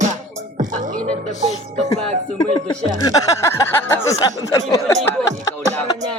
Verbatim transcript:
pa. Ang ina the best kapag sumweldo siya. Ikaw lang